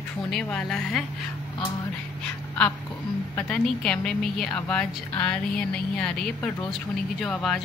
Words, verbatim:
होने वाला है। और आपको पता नहीं कैमरे में ये आवाज़ आ रही है नहीं आ रही है, पर रोस्ट होने की जो आवाज़